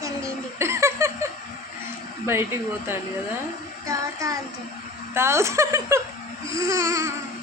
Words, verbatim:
బయటికి పోతాడు కదా తాగుతాడు